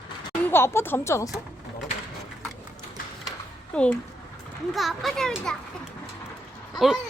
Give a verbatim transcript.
이거 아빠 닮지 않았어? 어. 이거 아빠 닮았다. 아빠